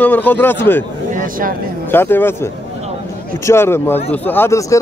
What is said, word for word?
Ömer qoldirasizmi? Shart emas. Shart emasmi? uch yarim do'stlar. Adres